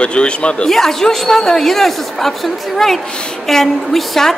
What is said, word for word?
A Jewish mother. Yeah, a Jewish mother. You know, this is absolutely right. And we sat